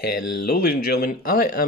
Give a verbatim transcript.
Hello ladies and gentlemen, I am